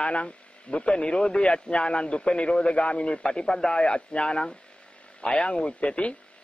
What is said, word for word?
අඥානං දුක්ඛ නිරෝධේ අඥානං දුක්ඛ නිරෝධගාමිනී පටිපදාය අඥානං අයං උච්චති